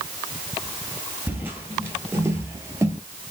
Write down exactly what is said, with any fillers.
(no speech)